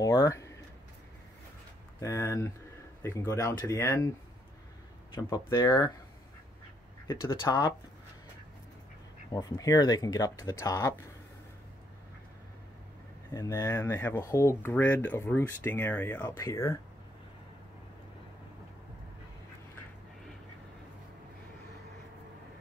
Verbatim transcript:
Or then they can go down to the end, jump up there, get to the top, or from here they can get up to the top. And then they have a whole grid of roosting area up here.